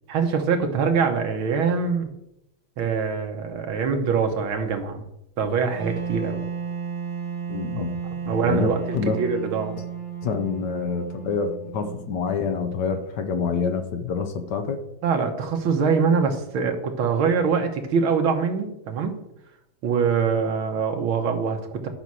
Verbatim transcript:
حياتي الشخصية كنت هرجع لأيام آه، أيام الدراسة، أيام جامعة. كنت هغير حاجات كتير أوي. أولا يعني الوقت تقدر الكتير اللي ضاع. مثلا آه، تغير تخصص معين او تغير حاجة معينة في الدراسة بتاعتك؟ لا لا، التخصص زي ما أنا، بس كنت هغير وقت كتير أوي ضاع مني. تمام. و... و... وكنت